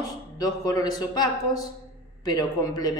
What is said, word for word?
dos colores opacos, pero complementarios.